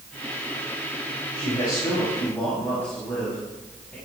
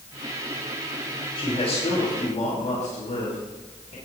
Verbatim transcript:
She has still a few more months to live.